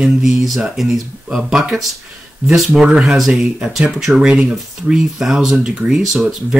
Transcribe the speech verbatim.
in these uh, in these uh, buckets. This mortar has a, a temperature rating of three thousand degrees, so it's very